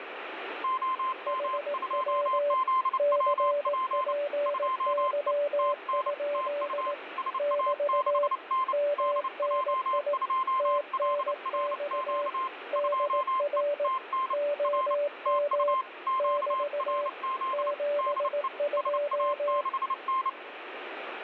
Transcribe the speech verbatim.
(no speech)